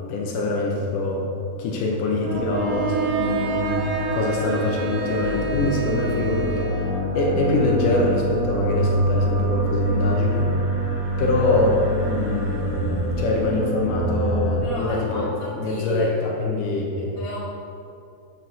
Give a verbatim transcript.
Pensa veramente tipo chi c'è in politica o cosa stanno facendo ultimamente. Quindi secondo me il figo perché è, è più leggero rispetto a magari ascoltare sempre qualcosa di indagine, però mh, cioè rimani informato in tipo mezz'oretta, quindi